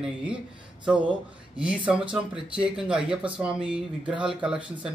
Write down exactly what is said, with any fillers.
so ఈ సంవత్సరం ప్రత్యేకంగా అయ్యప్ప స్వామి విగ్రహాల కలెక్షన్స్